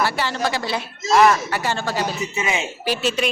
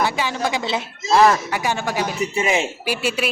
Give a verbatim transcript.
Magkano pagkabili? Ah, Magkano pagkabili? fifty-three. fifty-three.